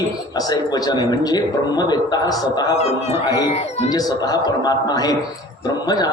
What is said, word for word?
असं एक वचन आहे. म्हणजे ब्रह्मवेत्ता स्वतः ब्रह्म आहे, म्हणजे स्वतः परमात्मा आहे. ब्रह्म